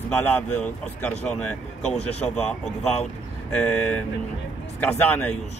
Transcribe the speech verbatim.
z Malawy oskarżone koło Rzeszowa o gwałt, skazane już